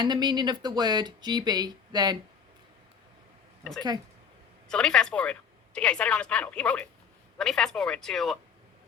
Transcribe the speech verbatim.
and the meaning of the word G B, then. That's okay. It. So let me fast forward. Yeah, he said it on his panel. He wrote it. Let me fast forward to